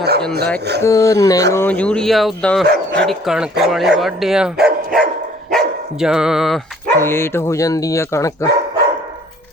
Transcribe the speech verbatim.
ਜਾਂਦਾ ਇੱਕ nano urea ਉੱਦਾਂ ਜਿਹੜੀ ਕਣਕ ਵਾਲੇ ਵੱਢ ਆ ਜਾਂ ਲੇਟ ਹੋ ਜਾਂਦੀ ਆ ਕਣਕ